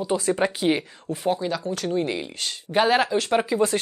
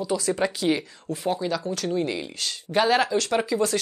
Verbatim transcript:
torcer para que o foco ainda continue neles. Galera, eu espero que vocês